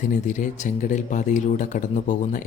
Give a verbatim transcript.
ത്തിനെതിരെ ചെങ്കടൽ പാതയിലൂടെ കടന്നു പോകുന്ന